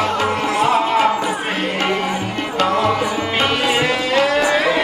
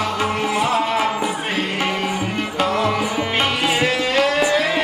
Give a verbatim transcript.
(no speech)